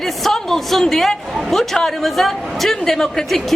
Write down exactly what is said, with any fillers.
son bulsun diye bu çağrımızı tüm demokratik